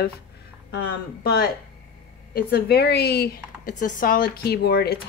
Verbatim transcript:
Um, but it's a very, it's a solid keyboard. It's